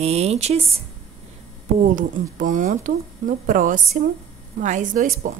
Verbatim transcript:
pulo um ponto, no próximo, mais dois pontos.